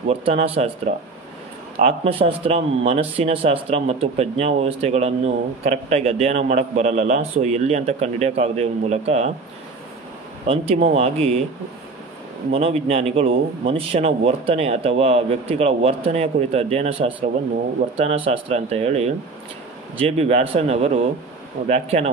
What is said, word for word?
ವರ್ತನಾಶಾಸ್ತ್ರ. ಆತ್ಮಶಾಸ್ತ್ರ ಮನಸ್ಸಿನ ಶಾಸ್ತ್ರ ಮತ್ತು ಪ್ರಜ್ಞಾ ವ್ಯವಸ್ಥೆಗಳನ್ನು ಕರೆಕ್ಟಾಗಿ ಅಧ್ಯಯನ ಮಾಡೋಕ್ಕೆ ಬರಲ್ಲಲ್ಲ, ಸೊ ಎಲ್ಲಿ ಅಂತ ಕಂಡುಹಿಡಿಯೋಕ್ಕಾಗದೆ ಮೂಲಕ ಅಂತಿಮವಾಗಿ ಮನೋವಿಜ್ಞಾನಿಗಳು ಮನುಷ್ಯನ ವರ್ತನೆ ಅಥವಾ ವ್ಯಕ್ತಿಗಳ ವರ್ತನೆಯ ಕುರಿತ ಅಧ್ಯಯನ ಶಾಸ್ತ್ರವನ್ನು ವರ್ತನಾಶಾಸ್ತ್ರ ಅಂತ ಹೇಳಿ ಜೆ ಬಿ ವ್ಯಾಟ್ಸನ್ ಅವರು ವ್ಯಾಖ್ಯಾನ